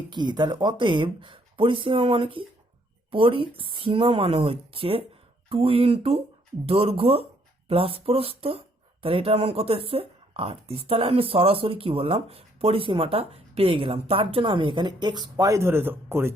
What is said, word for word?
কি, তাহলে অতএব পরিসীমা মানে কি, পরিসীমা মানে হচ্ছে টু ইন্টু দৈর্ঘ্য প্লাস প্রস্থ, তাহলে এটার মান কত এসছে আটত্রিশ। তাহলে আমি সরাসরি কি বললাম, পরিসীমাটা পেয়ে গেলাম। তার জন্য আমি এখানে এক্স ওয়াই ধরে করেছি।